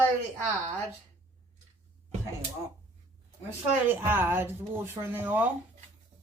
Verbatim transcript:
slowly add, tell you what, I'm going to slowly add the water and the oil.